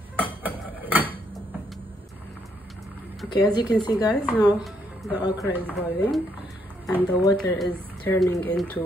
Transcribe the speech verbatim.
Okay, as you can see guys, now the okra is boiling and the water is turning into